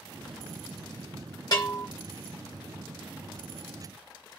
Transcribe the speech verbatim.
(no speech)